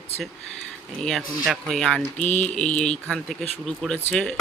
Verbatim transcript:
হচ্ছে। এই এখন দেখো এই আন্টি এই এইখান থেকে শুরু করেছে